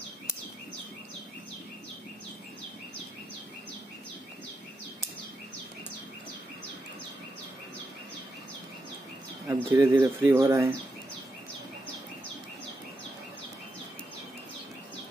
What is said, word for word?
अब धीरे धीरे फ्री हो रहा है।